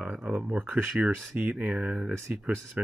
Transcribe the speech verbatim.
a more cushier seat and a seat post suspension.